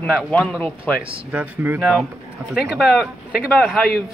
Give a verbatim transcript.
in that one little place. That smooth now, bump. Think top. about think about how you've